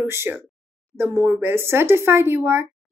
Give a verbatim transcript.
crucial. The more well certified you are,